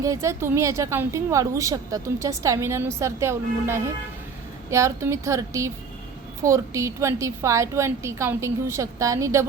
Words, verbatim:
घ्यायचं आहे. तुम्ही याच्या काउंटिंग वाढवू शकता, तुमच्या स्टॅमिनानुसार ते अवलंबून आहे. यावर तुम्ही thirty forty twenty five twenty counting घेऊ शकता आणि डबल